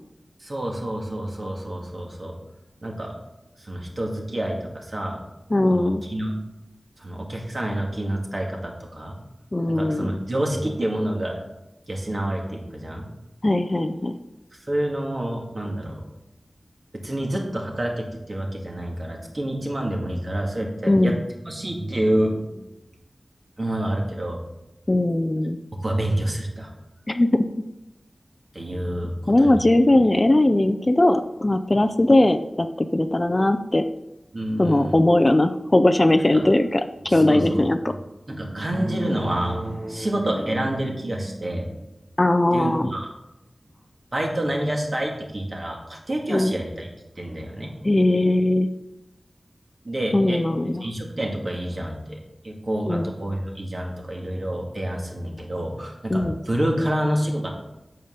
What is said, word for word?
そうそうそうそうそうそうそう。なんか、その人付き合いとかさ、うこのん、気の、そのお客さんへの気の使い方とか、うなんかそん。の常識っていうものが養われていくじゃん。はいはいはい。そういうのも、なんだろう。別にずっと働けって言ってるわけじゃないから、月にいちまんでもいいから、そうやってやっうん、てほしいっていう思いはあるけど、うん。僕は勉強すると。っていうここれもとに。十分偉いねんけど、まあ、プラスでやってくれたらなって、うんうその思うよん。な。保護者目線というか、兄弟目線やそうそと。う。なんか感じるのは、仕事を選んでる気がして、あっていうのあ、は、バイト何がしたいって聞いたら、家庭教師やうん。りたいって言ってんだよね。へえ、そうで、え、なんだ。別に飲食店とかいいじゃんって、え、こう、あとうん、こういうのいいじゃんとかいろいろ提案するんだけど、なんか、うん。ブルーカラーの仕事